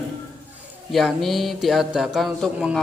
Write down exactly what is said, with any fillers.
yakni diadakan untuk mengamalkan